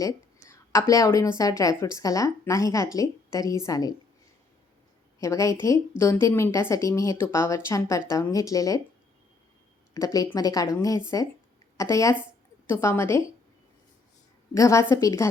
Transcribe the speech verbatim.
घातलेत. आपल्या आवडीनुसार ड्रायफ्रूट्स घाला, नाही घातले तरीही चालेल. हे बघा इथे दोन तीन मिनटासाठी मी हे तुपावर छान परतावून घेतलेले आहेत. आता प्लेटमध्ये काढून घ्यायचे आहेत. आता याच तुपामध्ये गव्हाचं पीठ घाल